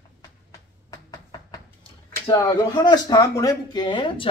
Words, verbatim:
자, 그럼 하나씩 다 한번 해볼게. 자.